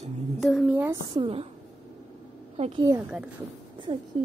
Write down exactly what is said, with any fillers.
Dormir assim, ó. Só aqui, ó, agora foi. Isso aqui.